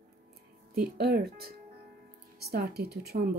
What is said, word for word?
The earth started to tremble.